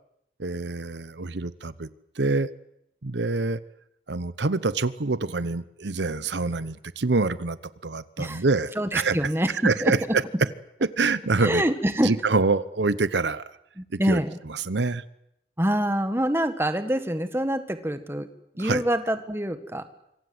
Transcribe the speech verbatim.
ええ、お昼食べて、で、あの、食べた直後とかに以前サウナに行って気分悪くなったことがあったんで、そうですよね。なので、時間を置いてから行くようにしてええ。ますね。ああ、もうなんかあれですよね、そうなってくると、夕はい。方というか